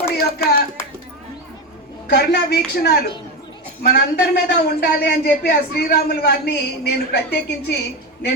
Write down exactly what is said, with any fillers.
యొక్క కరుణ వీక్షణాలు మనందరి మీద ఉండాలి అని చెప్పి ఆ శ్రీరాముల వారిని నేను ప్రత్యేకించి